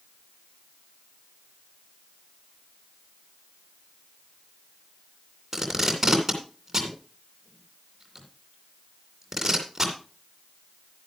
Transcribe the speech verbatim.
(no speech)